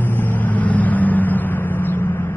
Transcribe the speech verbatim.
(no speech)